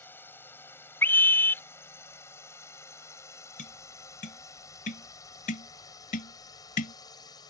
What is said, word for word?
(no speech)